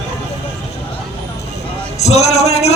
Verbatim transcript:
Slogan হবে নাকি?